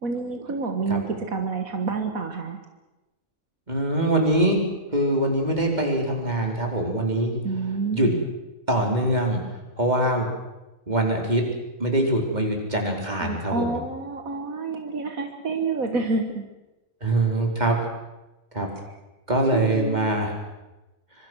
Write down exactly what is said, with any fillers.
วันนี้คุณหมวกมีกิจครับกรรมอะไรทำบ้างหรือเปล่าคะอืมวันนี้คือวันนี้ไม่ได้ไปทำงานครับผมวันนี้อืหยุดมต่อเนื่องเพราะว่าวันอาทิตย์ไม่ได้หยุดมาหยุดจันทร์อังคารครับอ๋อผมอ๋อยังดีนะคะที่ได้หยุด อือฮึครับครับก็เลยช่วงนี้มา